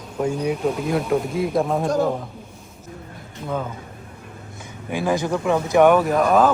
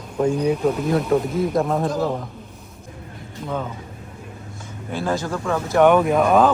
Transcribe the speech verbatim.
ਭਾਈ ਇਹ ਟੁੱਟ ਗਈ, ਹੁਣ ਟੁੱਟ ਗਈ ਕਰਨਾ ਫਿਰ ਭਰਾਵਾ। ਆਹੋ ਇੰਨਾ ਸ਼ੁਕਰ ਭਰਾ ਬਚਾਅ ਹੋ ਗਿਆ। ਆ